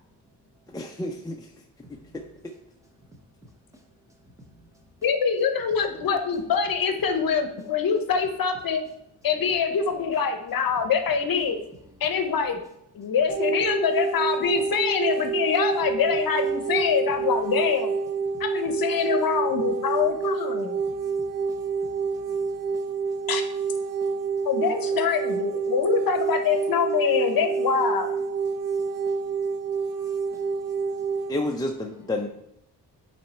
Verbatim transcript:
You know what, what be funny is because when, when you say something and then people be like, nah, that ain't it. And it's like, yes it is, but that's how I be saying it. But then y'all like, that ain't how you say it. I'm like, damn, I've been saying it wrong this whole time. Oh, that's crazy. When we talk about that snowman, that's wild. It was just the, the